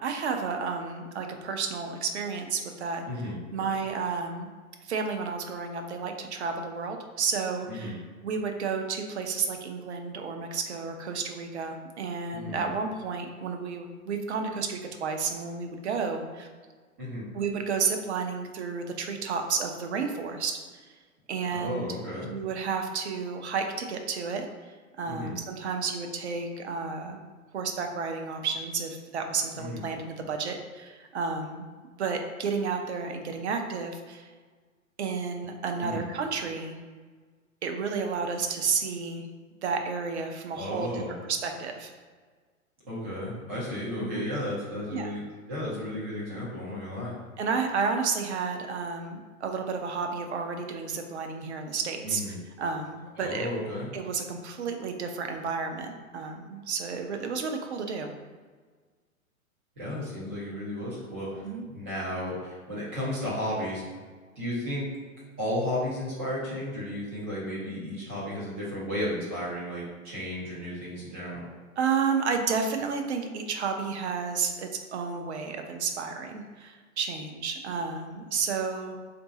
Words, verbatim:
I have a um like a personal experience with that. Mhm. My um family when I was growing up, they liked to travel the world. So we would go to places like England or Mexico or Costa Rica. And at one point when we we've gone to Costa Rica twice, and when we would go, we would go ziplining through the treetops of the rainforest. And Oh, okay. you would have to hike to get to it. Um, Mhm. sometimes you would take uh, horseback riding options if that was something we Mhm. planned into the budget. Um, but getting out there and getting active in another Mhm. country, it really allowed us to see that area from a whole different Oh. perspective. Okay, I see. Okay, yeah, that's that's a Yeah. really yeah, that's a really good example, I'm not gonna lie. And I I honestly had, um, a little bit of a hobby of already doing ziplining here in the States, Mhm. um, but it Oh, okay. it was a completely different environment, um, so it re it was really cool to do. Yeah, it seems like it really was cool. Mhm. Now, when it comes to hobbies, do you think all hobbies inspire change, or do you think, like, maybe each hobby has a different way of inspiring, like, change or new things in general? Um, I definitely think each hobby has its own way of inspiring change, um, so